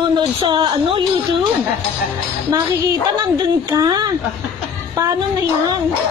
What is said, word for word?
Nanonood sa ano, YouTube. Makikita nandun ka. Paano na yan?